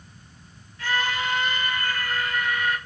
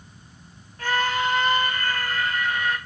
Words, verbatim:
(no speech)